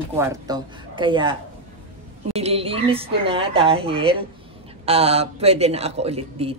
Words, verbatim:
kwarto. Kaya nililinis ko na dahil uh, pwede na ako ulit dito.